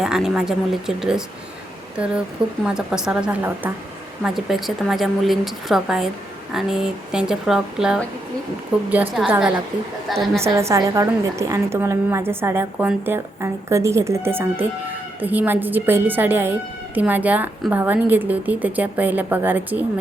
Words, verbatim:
आणि माझ्या मुलीचे ड्रेस तर खूप माझा पसारा झाला होता. माझ्यापेक्षा तर माझ्या मुलींचेच फ्रॉक आहेत आणि त्यांच्या फ्रॉकला खूप जास्त जागा लागते. तर मी सगळ्या साड्या काढून घेते आणि तुम्हाला मी माझ्या साड्या कोणत्या आणि कधी घेतल्या ते सांगते. तर ही माझी जी पहिली साडी आहे ती माझ्या भावाने घेतली होती त्याच्या पहिल्या पगाराची.